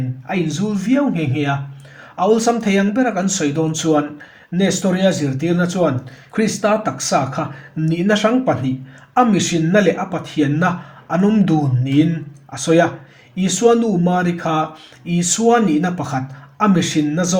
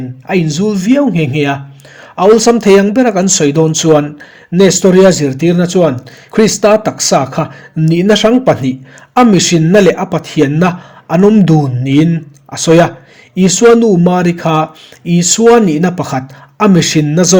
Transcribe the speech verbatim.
a inzul viau nge nge a aul sam theyang bera kan soidon chuan Nestoria zirtir na chuan Krista taksa kha ni na sang pani a mission na le apathian na anum dun nin asoya Isua nu mari kha Isua ni na pakhat a mission na zo